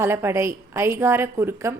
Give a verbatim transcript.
கலப்படை, ஐகார குறுக்கம்,